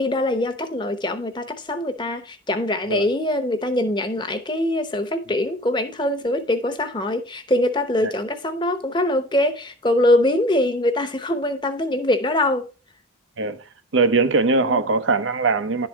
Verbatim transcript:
đó là do cách lựa chọn người ta, cách sống người ta chậm rãi Đúng rồi. để ờ, người ta nhìn nhận lại cái sự phát triển của bản thân, sự phát triển của xã hội, thì người ta lựa chọn cách sống đó cũng khá là ok. Còn lười biếng thì người ta sẽ không quan tâm tới những việc đó đâu. Ừ. Lười biếng kiểu như là họ có khả năng làm nhưng mà